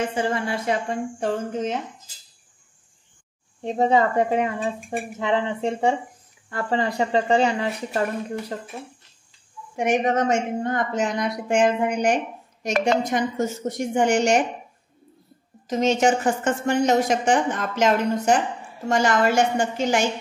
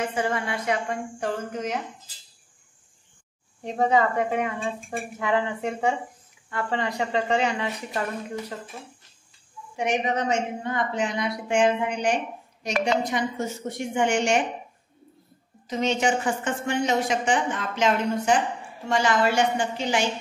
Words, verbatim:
सर्व अनारसे आपण तळून घेऊया। हे बघा, आपल्याकडे अनारसा झारा नसेल तर आपण अशा प्रकारे अनारसे काढून घेऊ शकतो। तर हे बघा मैत्रिणींनो, आपले अनारसे तयार झालेले आहे, एकदम छान खुसखुशीत झालेले आहेत। तुम्ही याच्यावर खसखस पण लावू शकता आपल्या आवडीनुसार। तुम्हाला आवडल्यास नक्की लाईक